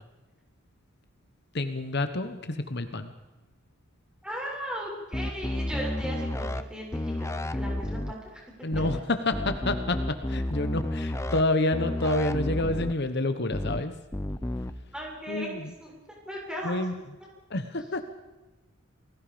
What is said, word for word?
Tengo un gato que se come el pan. Ah, ok. Yo no te así como te identificaba. ¿Lames la pata? No, yo no, todavía no, todavía no he llegado a ese nivel de locura, ¿sabes? Ok, Mm, Bueno,